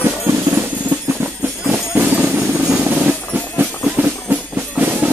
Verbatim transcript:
(no speech)